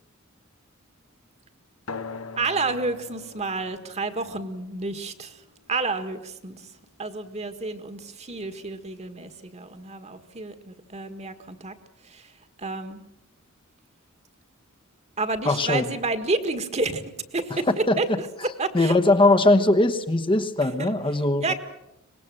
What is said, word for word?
Allerhöchstens mal drei Wochen nicht. Allerhöchstens. Also wir sehen uns viel, viel regelmäßiger und haben auch viel äh, mehr Kontakt. Ähm, aber nicht, weil sie mein Lieblingskind ist. Nee, weil es einfach wahrscheinlich so ist, wie es ist dann. Ne? Also ja,